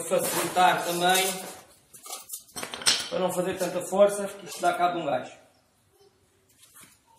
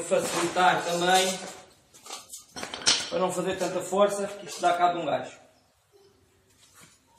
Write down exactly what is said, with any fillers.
facilitar também, para não fazer tanta força, porque isto dá cabo de um gajo.